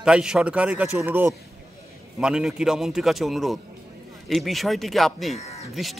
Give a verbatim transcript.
তাই সরকারের কাছে অনুরোধ, মাননীয় ক্রীড়ামন্ত্রীর কাছে অনুরোধ, এই বিষয়টিকে আপনি দৃষ্টি